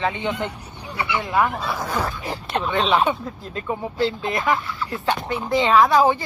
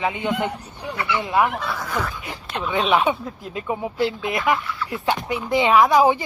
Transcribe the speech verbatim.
Lali, yo soy relajo, relajo, me tiene como pendeja, esa pendejada, oye.